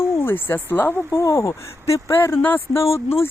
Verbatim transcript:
Слава Богу, тепер нас на одну